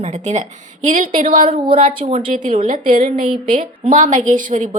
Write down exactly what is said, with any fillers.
நடத்தினர். இதில் திருவாரூர் ஊராட்சி ஒன்றியத்தில் உள்ள தெருநெய்ப்பேர் உமா மகேஸ்வரி